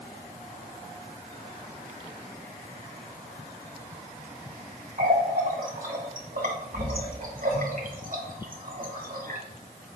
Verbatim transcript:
(no speech)